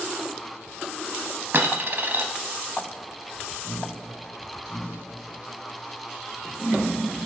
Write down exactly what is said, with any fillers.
(no speech)